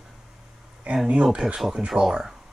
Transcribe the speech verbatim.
and NeoPixel controller.